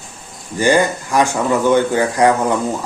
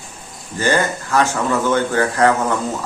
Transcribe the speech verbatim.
যে হাঁস আমরা জবাই করে খায়া ফেলামু